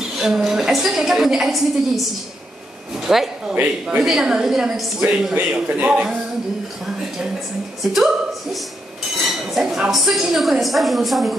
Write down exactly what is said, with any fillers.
Euh, Est-ce que quelqu'un connaît Alex Métayer ici? Oui. Oui. Levez la main, levez la main qui s'y Oui, oui, on connaît Alex. un, deux, trois, quatre, cinq. C'est tout? six, sept. Alors ceux qui ne connaissent pas, je vais vous le faire découvrir.